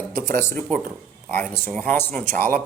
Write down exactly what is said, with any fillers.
పెద్ద press reporter. ఆయన సింహాసనం చాలా